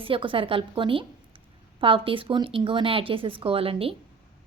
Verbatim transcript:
ఒకసారి కలుపుకొని పావు టీ స్పూన్ ఇంగువను యాడ్ చేసేసుకోవాలండి.